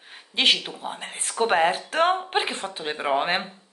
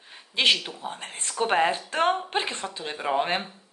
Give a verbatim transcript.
Dici tu come l'hai scoperto? Perché ho fatto le prove.